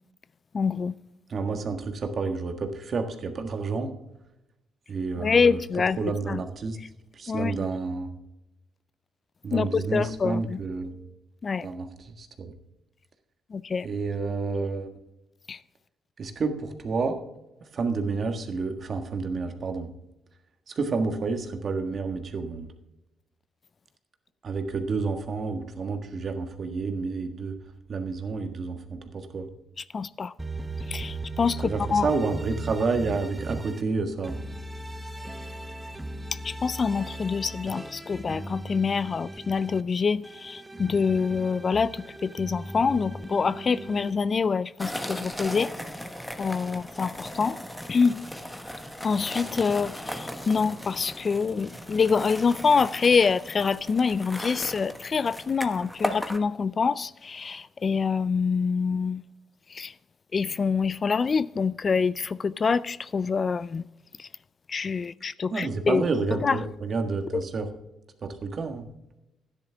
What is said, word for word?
en gros. Ah, moi, c'est un truc, ça pareil, que j'aurais pas pu faire parce qu'il n'y a pas d'argent. Et Ouais, euh, tu pas vois, trop c'est l'âme ça. d'un artiste, plus l'âme Ouais, d'un d'un d'imposteur, quoi, un businessman peu. que Ouais, d'un artiste. Ouais. ok. Et euh, est-ce que pour toi, femme de ménage, c'est le... Enfin, femme de ménage, pardon. Est-ce que femme au foyer serait pas le meilleur métier au monde? Avec deux enfants, où vraiment tu gères un foyer, une, mais- deux, la maison et deux enfants, t'en penses quoi? Je pense pas. Je pense Tu que préfères faire ça pendant... ou un vrai travail avec à côté, euh, ça? Je pense à un entre-deux, c'est bien, parce que bah, quand t'es mère, euh, au final, t'es obligé de voilà, t'occuper de tes enfants. Donc bon, après les premières années, ouais, je pense qu'il faut se reposer, euh, c'est important. Ensuite, euh, non, parce que les, gr- les enfants, après, euh, très rapidement, ils grandissent euh, très rapidement, hein, plus rapidement qu'on le pense. Et, euh, et ils font, ils font leur vie. Donc, euh, il faut que toi, tu trouves, euh, tu tu Non, mais t'occupes c'est pas et vrai, tu te regarde, prépares. regarde ta sœur, c'est pas trop le cas, hein.